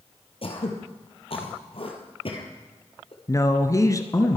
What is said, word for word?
No, he's... Oh,